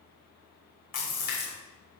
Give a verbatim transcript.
(no speech)